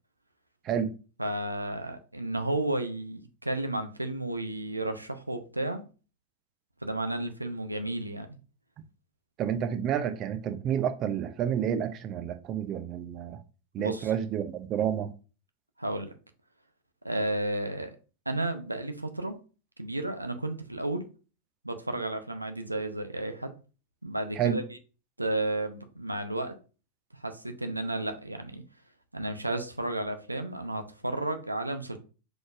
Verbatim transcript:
حلو. فإن هو يتكلم عن فيلم ويرشحه وبتاع، فده معناه إن الفيلم جميل يعني. طب انت في دماغك يعني انت بتميل اكتر للافلام اللي هي الاكشن ولا الكوميدي ولا ال- اللي هي بص التراجيدي ولا الدراما؟ هقولك، آه أنا بقالي فترة كبيرة، أنا كنت في الأول بتفرج على أفلام عادي زي زي أي حد. بعد كده حلو. بقيت آه ب- مع الوقت حسيت إن أنا لأ، يعني أنا مش عايز أتفرج على أفلام، أنا هتفرج على مسلسلات.